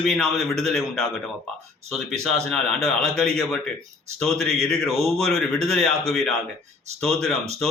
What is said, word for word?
இயேசுவின் விடுதலை உண்டாகட்டும் அப்பா. சோதி பிசாசினால் ஆண்டவர் அலக்களிக்கப்பட்டு ஸ்தோத்திரம் இருக்கிற ஒவ்வொரு விடுதலை ஆக்குவீராக. ஸ்தோத்திரம் ஸ்தோ